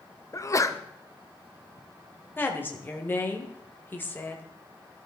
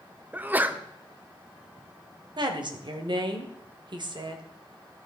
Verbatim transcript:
"That isn't your name," he said.